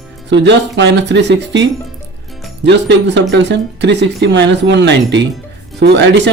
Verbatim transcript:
So just minus three sixty, just take the subtraction, three sixty minus one ninety. So addition